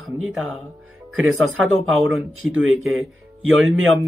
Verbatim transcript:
합니다. 그래서 사도 바울은 디도에게 열매 없는